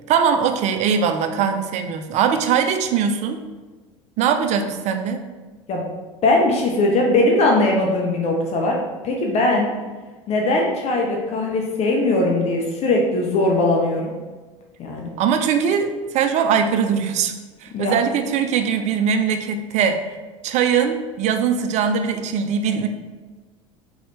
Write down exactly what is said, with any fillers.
Tamam okey eyvallah kahve sevmiyorsun. Abi çay da içmiyorsun. Ne yapacağız biz seninle? Ya ben bir şey söyleyeceğim. Benim de anlayamadığım bir nokta var. Peki ben neden çay ve kahve sevmiyorum diye sürekli zorbalanıyorum? Yani Ama çünkü sen şu an aykırı duruyorsun. ya Özellikle Türkiye gibi bir memlekette çayın yazın sıcağında bile içildiği bir